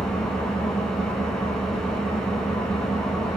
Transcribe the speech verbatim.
(no speech)